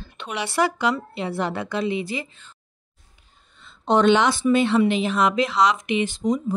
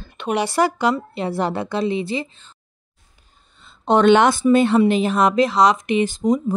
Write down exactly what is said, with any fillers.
थोड़ा सा कम या ज़्यादा कर लीजिए। और लास्ट में हमने यहाँ पे हाफ़ टी स्पून